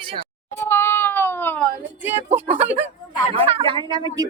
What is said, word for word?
যে জানি না আমি কি